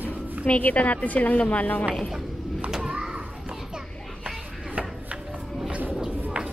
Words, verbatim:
Makikita natin silang lumalangay.